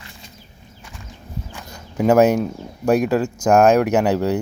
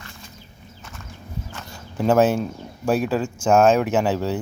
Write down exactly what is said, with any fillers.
പിന്നെ വൈ വൈകിട്ടൊരു ചായ കുടിക്കാനായി പോയി.